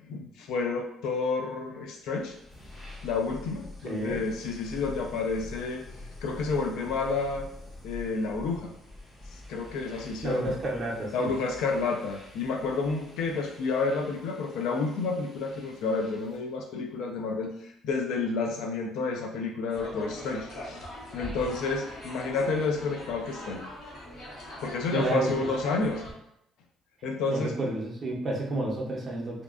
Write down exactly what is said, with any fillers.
fue Doctor Strange, la última, sí. Donde, sí, sí, sí, donde aparece, creo que se vuelve mala eh, la bruja, creo que es así, sí, la bruja escarlata. La bruja escarlata, y me acuerdo que pues, fui a ver la película, pero fue la última película que me fui a ver, yo no vi más películas de Marvel desde el lanzamiento de esa película de Doctor Strange. Entonces, imagínate lo desconectado que estoy, porque eso ya fue hace unos años. Entonces, pues, sí, hace como dos o tres años, doctor.